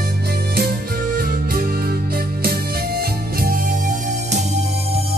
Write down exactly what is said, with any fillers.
(no speech)